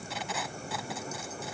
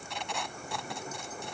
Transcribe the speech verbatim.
(no speech)